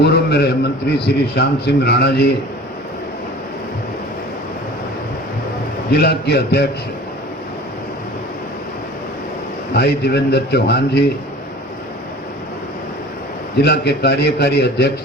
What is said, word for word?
पूर्व मेरे मंत्री श्री श्याम सिंह राणा जी, जिला के अध्यक्ष भाई देवेंद्र चौहान जी, जिला के कार्यकारी अध्यक्ष